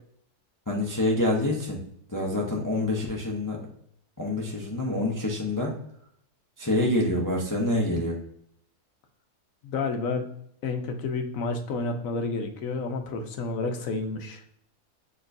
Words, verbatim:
Hani şeye geldiği için daha zaten on beş yaşında on beş yaşında mı on üç yaşında şeye geliyor, Barcelona'ya geliyor. Galiba en kötü bir maçta oynatmaları gerekiyor ama profesyonel olarak sayılmış.